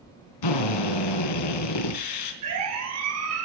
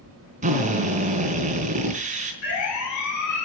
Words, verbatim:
(no speech)